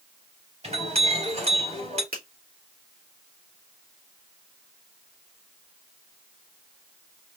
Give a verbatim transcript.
(no speech)